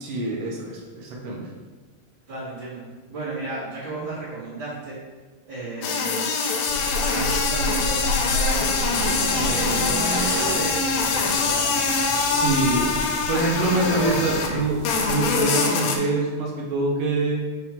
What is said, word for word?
Sí, eso, eso, exactamente. Claro, entiendo. Bueno, mira, ya que vos la recomendaste, eh, a mí me gusta mucho en general eh, los instrumentos de, de cuerda. Sí, por ejemplo, me parece que mucho de eso es más que todo que